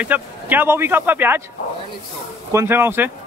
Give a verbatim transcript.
सब क्या भाव बिका आपका प्याज? कौन से गांव से?